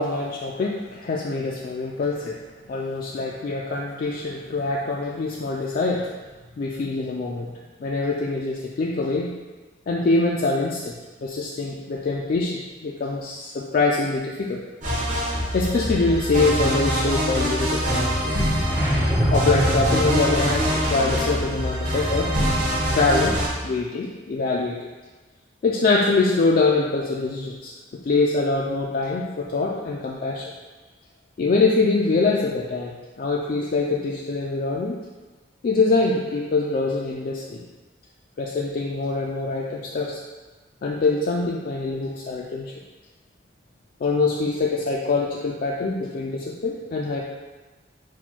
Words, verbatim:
Online shopping has made us more impulsive, almost like we are conditioned to act on every small desire we feel in a moment, when everything is just a click away and payments are instant. Resisting the temptation becomes surprisingly difficult, especially during sales or when so-called limited time. Offline shopping is organized requires a certain amount of effort, travel, waiting, evaluating, which naturally slow down impulsive decisions. The place allowed more time for thought and compassion. Even if we didn't realize at the time, now it feels like the digital environment is designed to keep us browsing endlessly, presenting more and more item stuffs until something finally hooks our attention. Almost feels like a psychological pattern between discipline and hype.